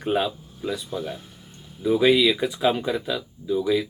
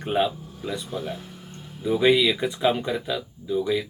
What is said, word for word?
लाभ प्लस पगार. दोघंही एकच काम करतात, दोघंही